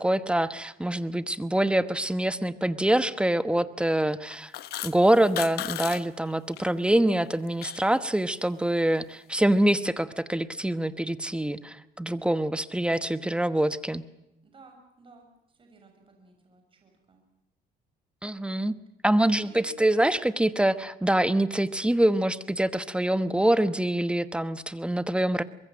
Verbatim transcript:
какой-то, может быть, более повсеместной поддержкой от, э, города, да, или там от управления, от администрации, чтобы всем вместе как-то коллективно перейти к другому восприятию переработки. Да, да, все верно ты подметила, четко. Мгм. А может быть, ты знаешь какие-то, да, инициативы, может, где-то в твоем городе или там в тв на твоем